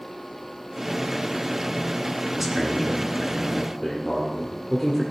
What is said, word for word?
Looking for